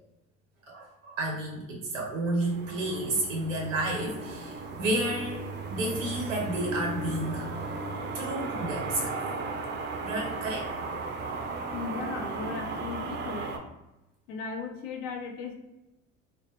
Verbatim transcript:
I mean, it's the only place in their life where they feel that they are being true to themselves. Right? Correct? Yeah, you're absolutely correct. And I would say that it is